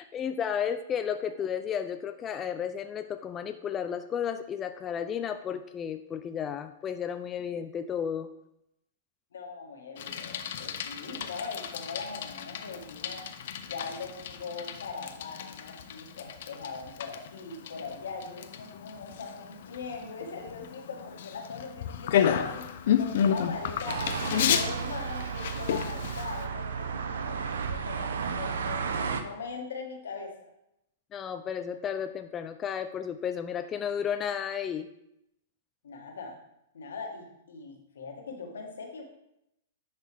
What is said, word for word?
Y sabes que lo que tú decías, yo creo que a R C N le tocó manipular las cosas y sacar a Gina porque, porque ya pues era muy evidente todo. No, muy evidente, sí, no, y como la hermana Georgina ya los dos trabajaban y se pegaban por aquí, por allá, y yo decía, no, no, estamos bien, ese necesito porque la cosa es... ¿Qué nada? No lo tomo. No, pero eso tarde o temprano cae por su peso. Mira que no duró nada ahí. Nada, nada. Y, y fíjate que yo pensé que